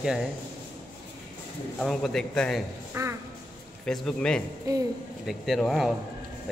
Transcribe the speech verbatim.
क्या है? अब हमको देखता है फेसबुक में, देखते रहो। हाँ।